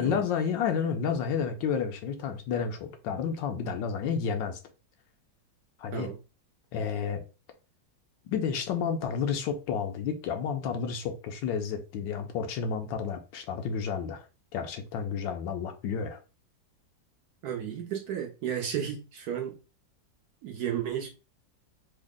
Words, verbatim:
Lazanya aynen öyle. Lazanya demek ki böyle bir şeymiş. Tamam işte denemiş olduk derdim. Tamam bir daha lazanya yiyemezdim. Hani Evet. eee, bir de işte mantarlı risotto aldıydık. Ya mantarlı risottosu lezzetliydi. Yani porcini mantarla yapmışlardı. Güzeldi. Gerçekten güzeldi. Allah biliyor ya. Abi iyidir de ya şey şu an yemeği